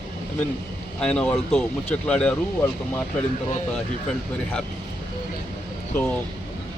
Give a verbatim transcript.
I mean ఆయన వాళ్ళతో ముచ్చట్లాడారు, వాళ్ళతో మాట్లాడిన తర్వాత he felt very happy. So